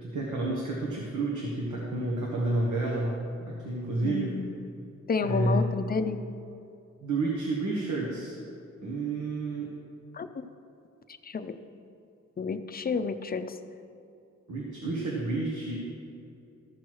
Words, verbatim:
Tem aquela música Tutti Frutti, que tá como capa da novela, aqui inclusive. Hum. Tem alguma É outra dele? do Richie Richards. Hum. Ah, deixa eu ver. Richie Richards. Rich Richard Rich.